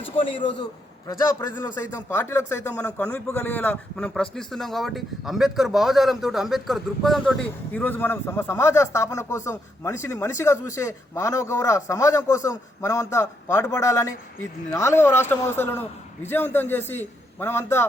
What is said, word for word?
తెలుసుకొని ఈరోజు ప్రజాప్రతినిధులకు సైతం పార్టీలకు సైతం మనం కనువిప్పగలిగేలా మనం ప్రశ్నిస్తున్నాం. కాబట్టి అంబేద్కర్ భావజాలంతో అంబేద్కర్ దృక్పథంతో ఈరోజు మనం సమ సమాజ స్థాపన కోసం మనిషిని మనిషిగా చూసే మానవ గౌరవ సమాజం కోసం మనమంతా పాటుపడాలని ఈ నాలుగవ రాష్ట్ర మహోత్సవాలను విజయవంతం చేసి మనమంతా